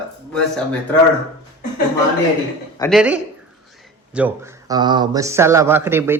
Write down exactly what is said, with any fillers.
બસ અમે ત્રણ અનેરી અનેરી જો મસાલા ભાખરી